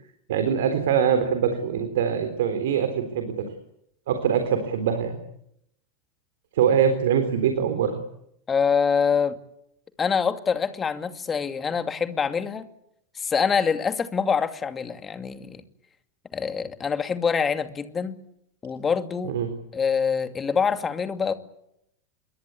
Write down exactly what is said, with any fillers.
يعني دول اكل فعلا انا بحب اكله. انت انت ايه اكل بتحب تاكله؟ اكتر اكله بتحبها يعني، سواء هي بتتعمل في البيت او بره. أه انا اكتر اكل عن نفسي انا بحب اعملها، بس انا للاسف ما بعرفش اعملها يعني. أه انا بحب ورق العنب جدا، وبرضو مم. أه اللي بعرف اعمله بقى